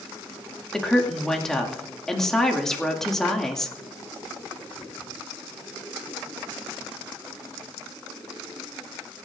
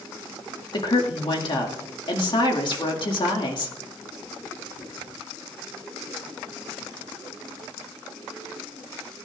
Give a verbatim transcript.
The curtain went up, and Cyrus rubbed his eyes.